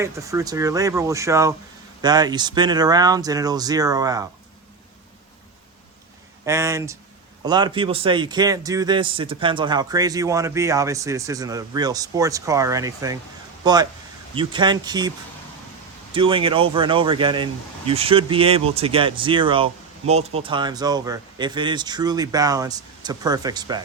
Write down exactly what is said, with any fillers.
The fruits of your labor will show that you spin it around and it'll zero out. And a lot of people say you can't do this. It depends on how crazy you want to be. Obviously, this isn't a real sports car or anything, but you can keep doing it over and over again, and you should be able to get zero multiple times over if it is truly balanced to perfect spec.